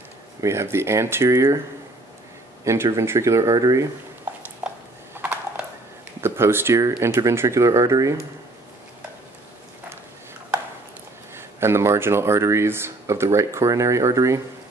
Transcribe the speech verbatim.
We have the anterior interventricular artery, the posterior interventricular artery, and the marginal arteries of the right coronary artery